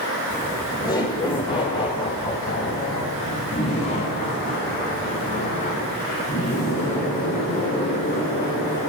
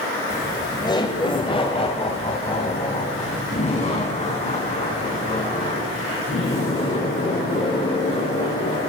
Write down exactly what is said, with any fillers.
(no speech)